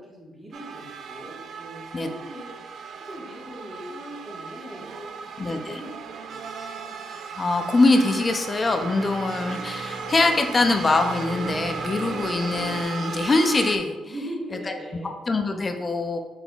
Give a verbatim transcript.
넷. 네네. 아, 고민이 되시겠어요. 운동을 해야겠다는 마음은 있는데 미루고 있는 이제 현실이 약간 걱정도 되고